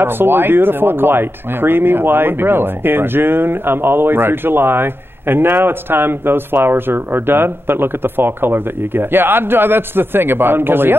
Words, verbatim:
Absolutely white? beautiful white, yeah, creamy yeah, white really? in right. June um, all the way right. through July. And now it's time those flowers are, are done, mm. but look at the fall color that you get. Yeah, I, that's the thing about it. Because the